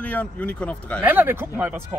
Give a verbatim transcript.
Unicorn auf drei. Nein, nein, wir gucken mal, was kommt.